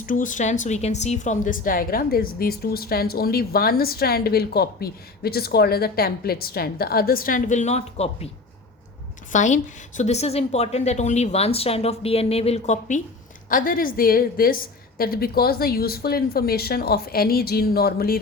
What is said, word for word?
two strands. So we can see from this diagram, there's these two strands, only one strand will copy, which is called as the template strand. The other strand will not copy. Fine. So this is important, that only one strand of D N A will copy. Other is there this, that because the useful information of any gene normally